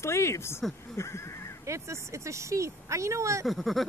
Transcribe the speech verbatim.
sleeves. It's a, it's a sheath. Uh, you know what?